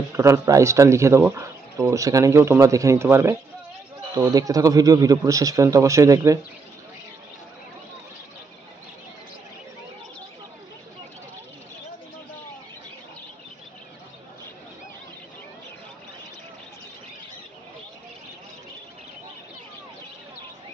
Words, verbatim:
Total প্রাইসটা লিখে দেবো, তো সেখানে গিয়েও তোমরা দেখে নিতে পারবে। তো দেখতে থাকো ভিডিও ভিডিও পুরো শেষ পর্যন্ত অবশ্যই দেখবে।